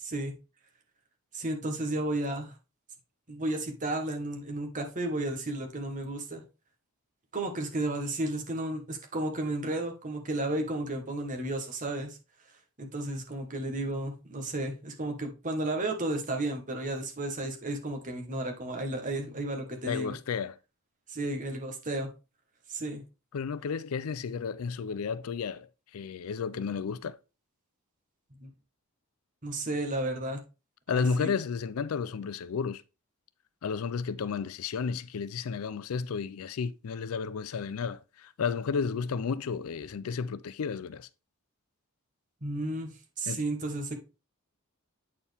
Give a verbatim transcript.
Sí, sí, entonces ya voy a, voy a citarla en un, en un café, voy a decir lo que no me gusta. ¿Cómo crees que deba decirle? Es que no, es que como que me enredo, como que la veo y como que me pongo nervioso, ¿sabes? Entonces como que le digo, no sé, es como que cuando la veo todo está bien, pero ya después ahí es, ahí es como que me ignora, como ahí, la- ahí, ahí va lo que te Te digo. gustea. Sí, el gosteo. Sí. Pero ¿no crees que esa inseguridad, inseguridad tuya eh, es lo que no le gusta? No sé, la verdad. A las mujeres Así. les encantan los hombres seguros, a los hombres que toman decisiones y que les dicen hagamos esto y así, no les da vergüenza de nada. A las mujeres les gusta mucho eh, sentirse protegidas, verás. Mm, sí, En- entonces, eh,